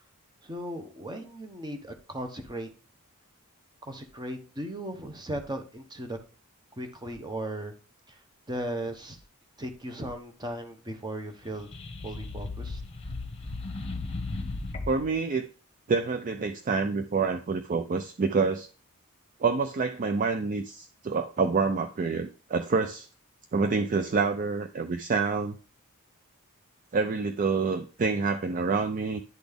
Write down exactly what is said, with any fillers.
So when you need a consecrate, consecrate, do you settle into the quickly or does take you some time before you feel fully focused? For me, it definitely takes time before I'm fully focused because almost like my mind needs to a, a warm up period. At first, everything feels louder, every sound, every little thing happen around me.